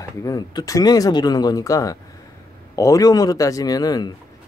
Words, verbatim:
이거는 또 두 명이서 부르는 거니까 어려움으로 따지면은